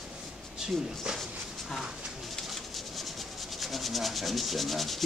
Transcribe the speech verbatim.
去了啊，那很省啊。